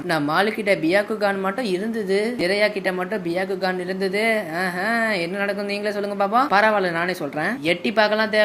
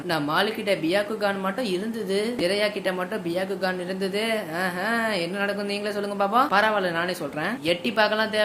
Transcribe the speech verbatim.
நான் மாலுக்கிட்ட பியாக்கு கான் மட்டும் இருந்தது, இறையா கிட்ட மட்டும் பியாக்கு கான் இருந்தது. என்ன நடக்கும் நீங்களே சொல்லுங்க பாப்பா. பரவாயில்ல நானே சொல்றேன். எட்டி பார்க்கலாம்.